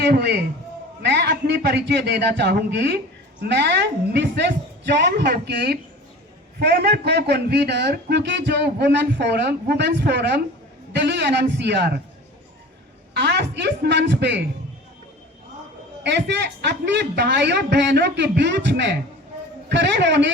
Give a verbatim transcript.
हुए मैं अपनी परिचय देना चाहूंगी। मैं मिसेस जॉन हॉकी, फॉर्मर को कन्वीनर कुकी जो women forum women's forum Delhi N N C R. आज इस मंच पे ऐसे अपनी भाइयों बहनों के बीच में खड़े होने